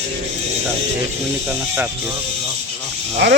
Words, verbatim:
साफ है, इसमें निकालना साफ है।